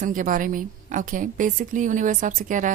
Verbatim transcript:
के बारे में. ओके, बेसिकली यूनिवर्स आपसे कह रहा है